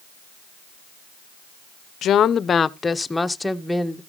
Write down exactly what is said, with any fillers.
John the Baptist must have been